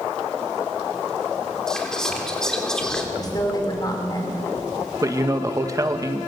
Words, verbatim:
But you know the hotel, do you?